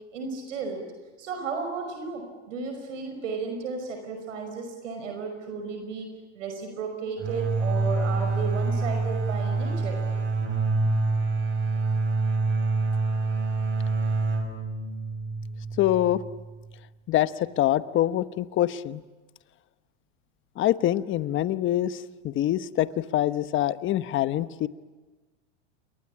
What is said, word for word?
instilled. So, how about you? Do you feel parental sacrifices can ever truly be reciprocated, or are they one sided by nature? So, that's a thought provoking question. I think in many ways these sacrifices are inherently